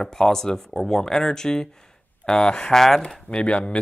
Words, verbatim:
positive or warm energy. Uh, had, maybe I'm